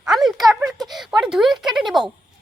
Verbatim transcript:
আমি কার্পেট পরে ধুয়ে কেটে নেব।